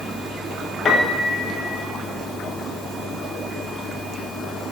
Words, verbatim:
(no speech)